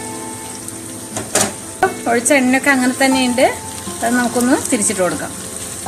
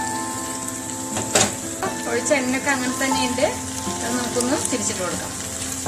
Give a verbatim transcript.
ഒഴിച്ച എണ്ണയൊക്കെ അങ്ങനെ തന്നെയുണ്ട്. അത് നമുക്കൊന്ന് തിരിച്ചിട്ട് കൊടുക്കാം.